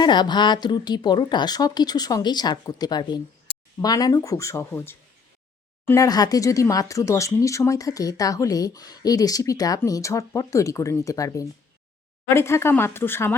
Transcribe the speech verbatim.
আপনারা ভাত, রুটি, পরোটা সব কিছুর সঙ্গেই সার্ভ করতে পারবেন। বানানো খুব সহজ। আপনার হাতে যদি মাত্র দশ মিনিট সময় থাকে তাহলে এই রেসিপিটা আপনি ঝটপট তৈরি করে নিতে পারবেন। ঘরে থাকা মাত্র সামান্য